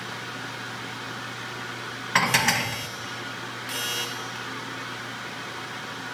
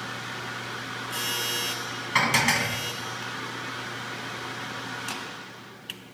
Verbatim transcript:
(no speech)